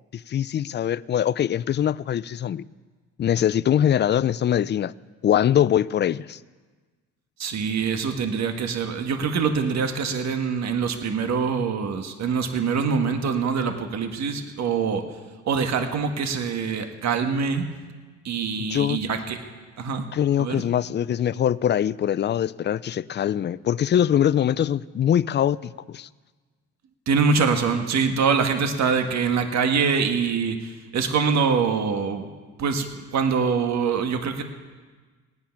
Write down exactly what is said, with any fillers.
difícil saber cómo... Ok, empiezo un apocalipsis zombie. Necesito un generador, necesito medicinas. ¿Cuándo voy por ellas? Sí, eso tendría que ser. Yo creo que lo tendrías que hacer en, en los primeros, en los primeros momentos, ¿no? Del apocalipsis, o, o dejar como que se calme y, Yo y ya que, ajá, a creo que es ver. más, que es mejor por ahí, por el lado de esperar a que se calme. Porque es que los primeros momentos son muy caóticos. Tienes mucha razón. Sí, toda la gente está de que en la calle y es como, pues, cuando yo creo que